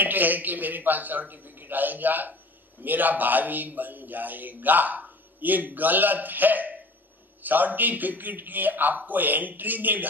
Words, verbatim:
है कि मेरे पास सर्टिफिकेट आएगा, मेरा भावी बन जाएगा, ये गलत है। सर्टिफिकेट की आपको एंट्री देगा,